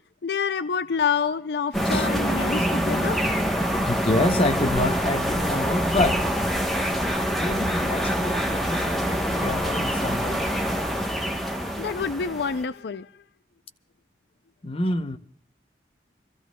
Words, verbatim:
They are about love, laughter, and listening together. Yes, I could not agree more, but maybe watching it together someday. That would be wonderful. Hmm.